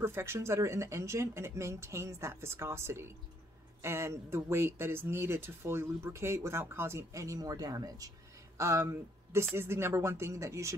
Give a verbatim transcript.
imperfections that are in the engine, and it maintains that viscosity and the weight that is needed to fully lubricate without causing any more damage. Um, this is the number one thing that you should